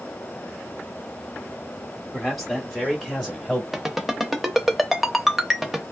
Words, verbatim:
Perhaps that very chasm helped